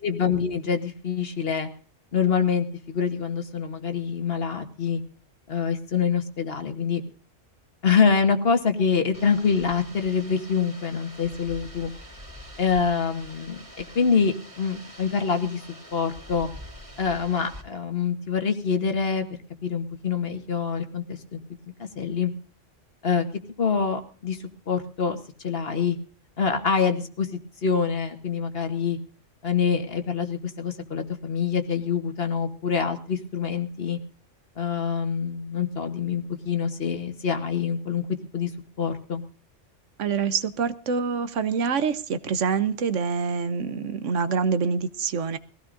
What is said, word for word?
I bambini già è difficile, normalmente figurati quando sono magari malati, uhm, e sono in ospedale, quindi è una cosa che, ehm, tranquilla, atterrerebbe chiunque, non sei solo tu. Ehm, e quindi, mhmm, mi parlavi di supporto, uhm, ma, uhm, ti vorrei chiedere, per capire un pochino meglio il contesto in cui ti incaselli, uhm, che tipo di supporto, se ce l'hai, uhm, hai a disposizione? Quindi magari, uhm, ne hai parlato di questa cosa con la tua famiglia, ti aiutano, oppure altri strumenti, uhm, non so, dimmi un pochino se se hai un qualunque tipo di supporto. Allora, il supporto familiare sì, è presente ed è, mhmm, una grande benedizione.